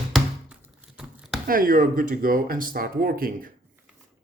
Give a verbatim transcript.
and you're good to go and start working.